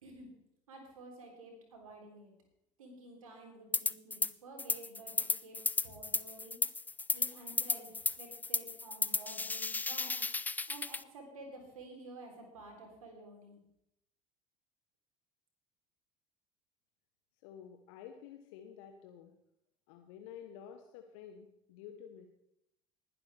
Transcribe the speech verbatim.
At first, I kept avoiding it, thinking time would make me forget, but it kept following me until I reflected on what went wrong and accepted the failure as a part of a learning. So I feel same that too. Uh, when I lost a friend due to mis-